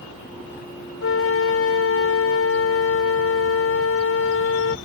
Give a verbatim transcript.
(no speech)